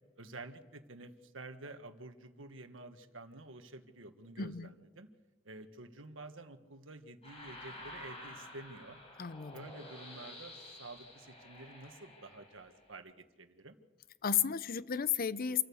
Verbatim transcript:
Özellikle teneffüslerde abur cubur yeme alışkanlığı oluşabiliyor. Bunu Hı hı. gözlemledim. Eee, çocuğum bazen okulda yediği yiyecekleri evde istemiyor. Anladım. Böyle durumlarda sağlıklı seçimleri nasıl daha cazip hâle getirebilirim? Aslında çocukların sevdiği